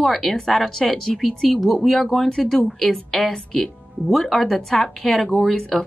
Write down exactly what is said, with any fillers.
who are inside of ChatGPT, what we are going to do is ask it, what are the top categories of